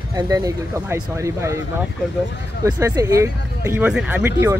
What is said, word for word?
and then एक का भाई सॉरी भाई माफ़ कर दो, तो उसमें से एक ही वॉज इन एमिटी